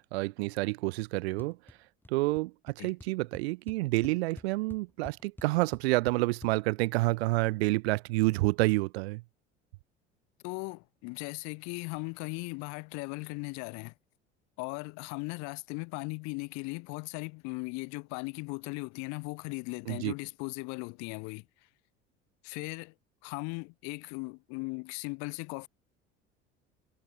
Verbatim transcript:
अ, इतनी सारी कोशिश कर रहे हो। तो अच्छा जी। एक चीज़ बताइए कि डेली लाइफ़ में हम प्लास्टिक कहाँ सबसे ज़्यादा मतलब इस्तेमाल करते हैं? कहाँ-कहाँ डेली प्लास्टिक यूज़ होता ही होता है? तो जैसे कि हम कहीं बाहर ट्रैवल करने जा रहे हैं और हम ना रास्ते में पानी पीने के लिए बहुत सारी उम, ये जो पानी की बोतलें होती हैं ना वो खरीद लेते हैं जी। जो डिस्पोजेबल होती हैं वही। फिर हम एक उम, सिंपल से कॉफ़ी